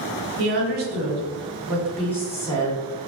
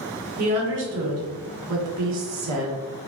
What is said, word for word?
He understood what the beast said